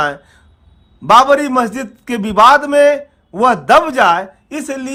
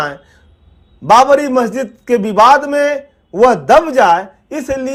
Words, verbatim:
बाबरी मस्जिद के विवाद में वह दब जाए, इसलिए